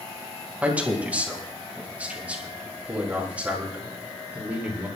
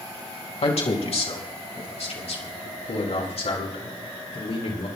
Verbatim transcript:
I told you so. Pulling off its outer and leaving